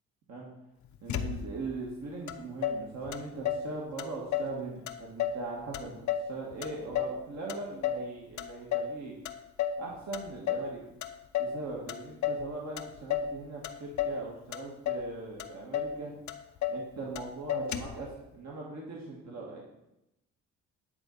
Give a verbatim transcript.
فاهم؟ الاكسبيرينس مهم، سواء ان انت هتشتغل بره او تشتغل هنا، فانت على حسب هتشتغل ايه. هو في الاغلب اللي هيخليك احسن للامريكي، بسبب ان انت سواء بقى اشتغلت هنا في شركه او اشتغلت في امريكا، انت الموضوع هيبقى معاك اسهل. انما بريتش انت لو